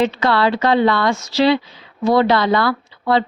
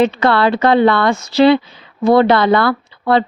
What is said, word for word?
card का last वो डाला और